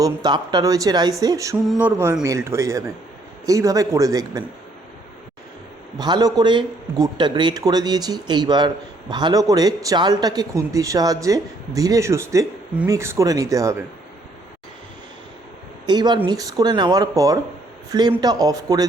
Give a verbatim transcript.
তাপটা রয়েছে রাইসে সুন্দরভাবে মেল্ট হয়ে যাবে। এইভাবে করে দেখবেন। ভালো করে গুড়টা গ্রেট করে দিয়েছি। এইবার ভালো করে চালটাকে খুন্তির সাহায্যে ধীরে সুস্থে মিক্স করে নিতে হবে। এইবার মিক্স করে নেওয়ার পর ফ্লেমটা অফ করে